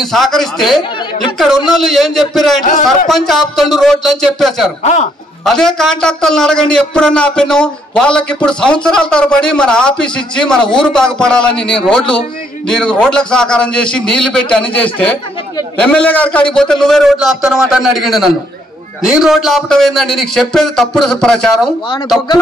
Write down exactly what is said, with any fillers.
సహకరిస్తే ఇక్కడ ఉన్న వాళ్ళు ఏం చెప్పారంటే సర్పంచ్ ఆపుతుండు రోడ్లు అని చెప్పేశారు. అదే కాంట్రాక్టర్లను అడగండి ఎప్పుడన్నా ఆపినో వాళ్ళకి ఇప్పుడు సంవత్సరాల తరబడి మన ఆఫీస్ ఇచ్చి మన ఊరు బాగుపడాలని నేను రోడ్లు నేను రోడ్లకు సహకారం చేసి నీళ్లు పెట్టి అని చేస్తే ఎమ్మెల్యే గారికి అడిగిపోతే నువ్వే రోడ్లు ఆపుతానమాట అని అడిగిండు నన్ను. నేను రోడ్లు ఆపటం ఏందండి? నీకు చెప్పేది తప్పుడు ప్రచారం, తప్పుడు